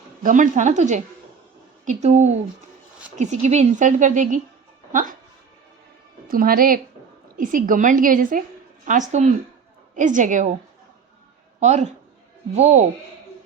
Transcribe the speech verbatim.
घमंड था ना तुझे कि तू किसी की भी इंसल्ट कर देगी। हाँ, तुम्हारे इसी घमंड की वजह से आज तुम इस जगह हो और वो